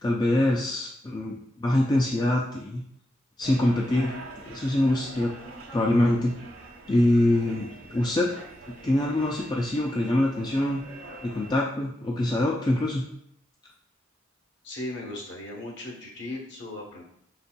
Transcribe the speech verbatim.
tal vez mm, baja intensidad y sin competir. Eso sí me gustaría, probablemente. ¿Y usted tiene algo así parecido que le llame la atención de contacto o quizá de otro incluso? Sí, me gustaría mucho Jiu-Jitsu,